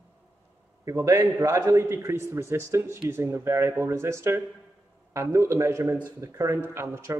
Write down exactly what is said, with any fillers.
We will then gradually decrease the resistance using the variable resistor and note the measurements for the current and the terminal.